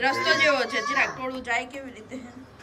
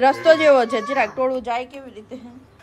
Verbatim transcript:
રસ્તો જેવો છે જરાક ટોળું જાય કેવી રીતે